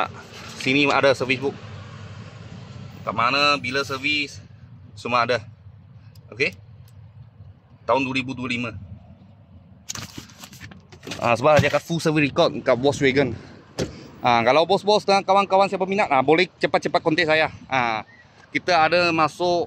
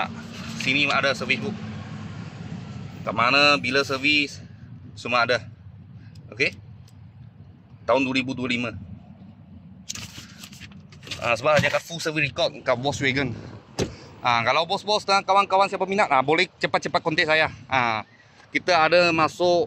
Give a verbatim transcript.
Sini ada servis book. Kat mana, bila servis, semua ada. Okey. Tahun dua ribu dua puluh lima. Ah, sebab dia kat full service record kat Volkswagen. Ah, kalau bos-bos dan kawan-kawan siapa minat, ah, boleh cepat-cepat kontak saya. Ah, kita ada masuk